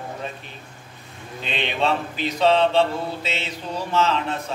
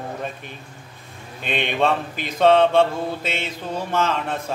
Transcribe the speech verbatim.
एवं पि सर्वभूतेषु मानस